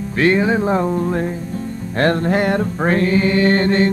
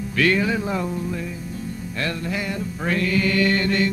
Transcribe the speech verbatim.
feeling lonely, hasn't had a friend in